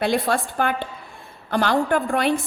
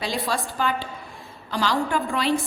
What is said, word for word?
पहले first part amount of drawing